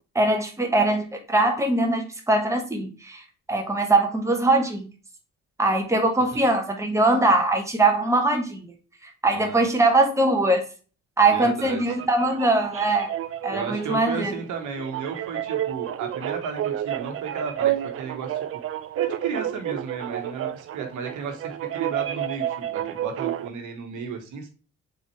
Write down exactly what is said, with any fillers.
Era, era para aprender a andar de bicicleta era assim. É, começava com duas rodinhas. Aí pegou Uhum. confiança, aprendeu a andar. Aí tirava uma rodinha. Aí depois tirava as duas. Aí quando você viu, você Verdade. tava andando, né? Eu Era acho que muito eu fui assim maneiro. também. O meu foi tipo, a primeira parada que eu tive não foi aquela bike, foi aquele negócio tipo, era de criança mesmo, né? Mas não era uma bicicleta, mas é aquele negócio que você fica equilibrado no meio, tipo, aquele, bota o neném no meio assim,